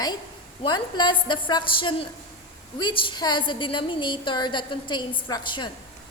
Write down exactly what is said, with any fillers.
Right? one plus the fraction which has a denominator that contains fraction.